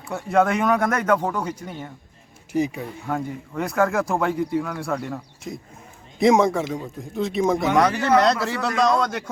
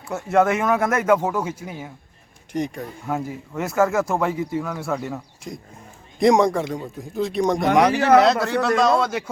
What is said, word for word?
ਜਦ ਅਸੀਂ ਉਹਨਾਂ ਕਹਿੰਦਾ ਇੱਦਾਂ ਫੋਟੋ ਖਿੱਚਣੀ ਆ। ਠੀਕ ਹੈ ਜੀ। ਹਾਂਜੀ ਇਸ ਕਰਕੇ ਹੱਥੋਂ ਬਾਈ ਕੀਤੀ ਉਹਨਾਂ ਨੇ ਸਾਡੇ ਨਾਲ। ਠੀਕ ਕੀ ਮੰਗ ਕਰਦੇ ਹੋ ਤੁਸੀਂ ਤੁਸੀਂ ਕੀ ਮੰਗ ਕਰਦੇ? ਮੰਗ ਜੀ ਮੈਂ ਗਰੀਬ ਬੰਦਾ ਉਹ ਦੇਖੋ